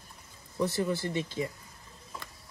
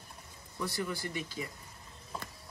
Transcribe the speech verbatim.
Você você de que